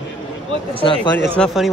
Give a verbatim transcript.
What the It's heck, not funny. Bro? It's not funny.